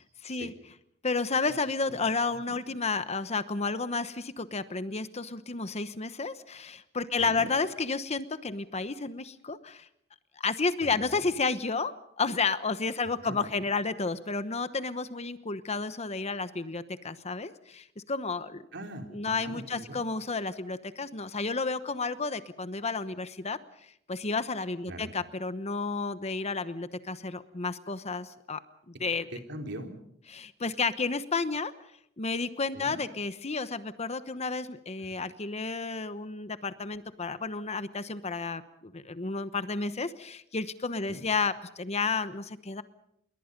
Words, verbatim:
Sí, Sí. pero, ¿sabes? Ha habido ahora una última, o sea, como algo más físico que aprendí estos últimos seis meses, porque la Ujú. verdad es que yo siento que en mi país, en México, así es, mira, no sé si sea yo, o sea, o si es algo como general de todos, pero no tenemos muy inculcado eso de ir a las bibliotecas, ¿sabes? Es como, Ah, no hay ajá, mucho así ajá. como uso de las bibliotecas, no, o sea, yo lo veo como algo de que cuando iba a la universidad, pues ibas a la Claro. biblioteca, pero no de ir a la biblioteca a hacer más cosas, ah, ¿Y por qué de cambió? pues, que aquí en España me di cuenta Sí. de que sí, o sea, me acuerdo que una vez, eh, alquilé un departamento para bueno, una habitación para, eh, un par de meses, y el chico me Sí. decía, pues, tenía no sé qué edad.